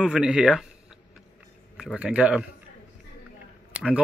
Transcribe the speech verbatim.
Moving it here, see if I can get them.